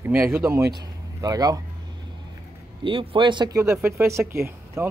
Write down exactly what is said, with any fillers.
que me ajuda muito, tá legal? E foi esse aqui, o defeito foi esse aqui. Então